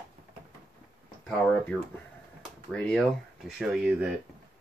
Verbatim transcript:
power up your radio to show you that